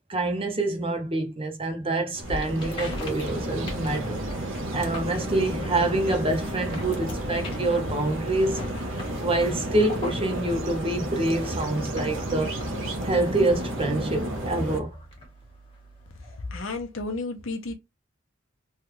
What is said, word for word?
Kindness is not weakness, and that standing up for yourself matter. And honestly, having a best friend who respect your boundaries while still pushing you to be brave sounds like the healthiest friendship ever. And Tony would be the